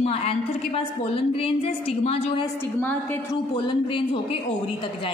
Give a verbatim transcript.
Anther के पास pollen grains है, stigma जो है स्टिग्मा के थ्रू पोलन ग्रेन्स होके ओवरी तक जाए।